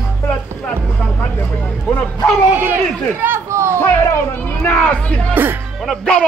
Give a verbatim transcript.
Let's start to condemn it. We're going to come out to the business. Tie down and nasty. We're going to come